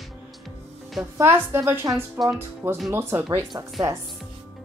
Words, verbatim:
The first ever transplant was not a great success.